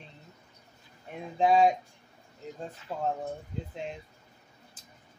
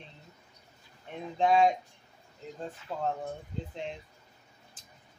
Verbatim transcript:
And that is as follows. It says,